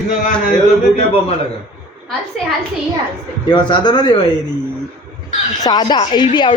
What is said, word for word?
સાદો નથી ભાઈ સાદા એ બી